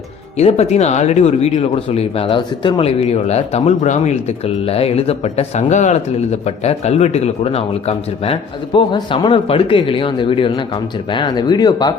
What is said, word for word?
இதை பற்றி நான் ஆல்ரெடி ஒரு வீடியோவில் கூட சொல்லியிருப்பேன். அதாவது சித்தர்மலை வீடியோவில் தமிழ் பிராமி எழுத்துக்களில் எழுதப்பட்ட சங்க காலத்தில் எழுதப்பட்ட கல்வெட்டுகளை கூட நான் உங்களுக்கு காமிச்சிருப்பேன். அது போக சமணர் படுக்கைகளையும் அந்த வீடியோவில் நான் காமிச்சிருப்பேன். அந்த வீடியோ பார்க்க